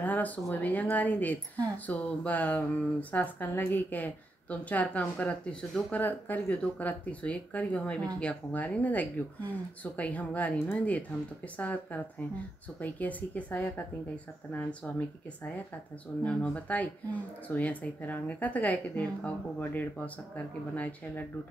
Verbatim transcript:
हरसो मुई भी जंगारी देत सो सास कन लगी के तुम चार काम करती सो दो कर करियो दो करती सो एक करियो हमारी बिटिया को गारी न लगियो सो कई हम गारी न देत हम तो किसायत करत हैं सो कई कैसी किसाया करती कई सत्यनारायण स्वामी की किसाया करते सो उन्होंने बताई सो ऐसे ही फिर आगे कत गाय के डेढ़ पाव को डेढ़ पाव शक्कर के बनाए छह लड्डू